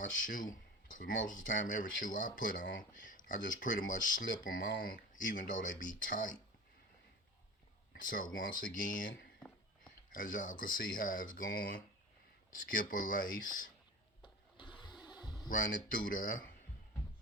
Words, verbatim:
My shoe, because most of the time every shoe I put on, I just pretty much slip them on, even though they be tight. So once again, as y'all can see how it's going, skip a lace, run it through there.